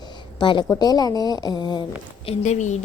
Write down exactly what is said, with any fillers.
പാലക്കോട്ടയിലാണ് എൻ്റെ വീട്.